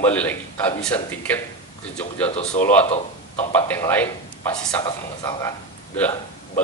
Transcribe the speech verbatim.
Kembali lagi, kehabisan tiket ke Jogja atau Solo atau tempat yang lain pasti sangat mengesalkan. Dah.